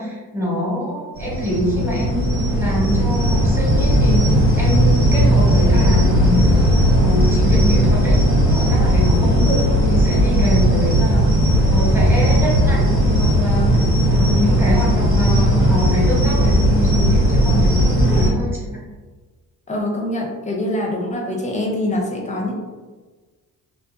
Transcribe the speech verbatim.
nó em thấy khi mà em làm cho học sinh ấy, thì em kết hợp với cả uh, trình diễn nghệ thuật ấy, hoặc là cái công cụ thì sẽ đi kèm với là uh, vẽ đất nặng hoặc là uh, những cái hoạt động mà có cái tương tác với trình diễn, chứ còn cái công cụ thì hơi chậm. Ờ, công nhận kiểu như là đúng là với trẻ em thì nó sẽ có những